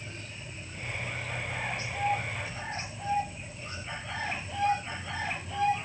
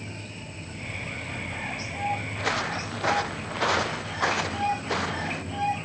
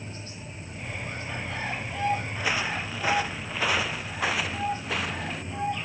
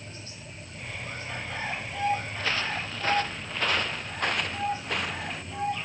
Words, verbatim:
(no speech)